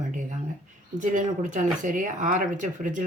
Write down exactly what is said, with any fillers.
வேண்டியதாங்க. ஜில்லுன்னு குடித்தாலும் சரி, ஆற வச்சு ஃப்ரிட்ஜில்